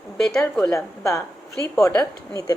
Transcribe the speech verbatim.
better কোলা বা free product নিতে